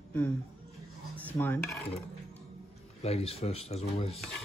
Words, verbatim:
Mm. It's mine. Yeah. Ladies first, as always.